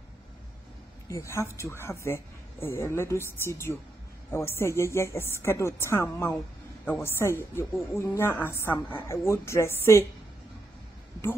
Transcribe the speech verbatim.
You have to have a, a, a little studio. I was say, yeah, yeah, a scheduled time mount. I was say, you unya some I would dress say.